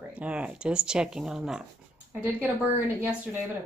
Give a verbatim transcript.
Great. All right, just checking on that. I did get a burn yesterday, but it